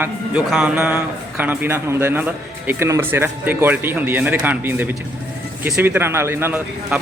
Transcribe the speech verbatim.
जो खाना खाना पीना ਹੁੰਦਾ ਇਹਨਾਂ ਦਾ ਇੱਕ ਨੰਬਰ ਸਿਰ ਤੇ ਕੁਆਲਿਟੀ ਹੁੰਦੀ ਹੈ ਇਹਨਾਂ ਦੇ ਖਾਣ ਪੀਣ ਦੇ ਵਿੱਚ ਕਿਸੇ ਵੀ ਤਰ੍ਹਾਂ ਨਾਲ ਇਹਨਾਂ ਦਾ